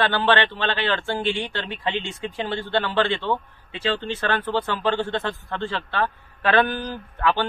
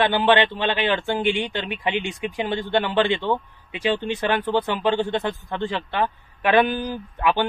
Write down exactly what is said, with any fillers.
Number आहे, तुम्हाला काही अडचण गेली तर मी खाली डिस्क्रिप्शन मध्ये सुद्धा नंबर देतो, त्याच्यावर तुम्ही सरांसोबत संपर्क सुद्धा साधू शकता. कारण आपण